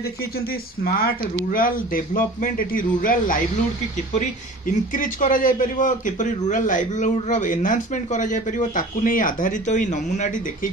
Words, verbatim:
देखिए smart rural development eighty rural livelihood की किपरि increase करा जाय परिबो किपरि रूरल लाइवलीहुड रो एनहांसमेंट करा जाय परिबो ताकू नै आधारित ही नमूनाटी देखि